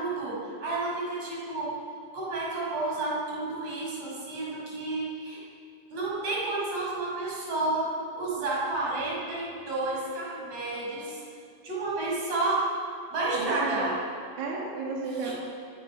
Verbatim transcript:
tudo. Aí ela fica tipo, como é que eu vou usar tudo isso, sendo que não tem condição de uma pessoa usar quarenta e dois Carmedes de uma vez só, vai estragar. É, e você já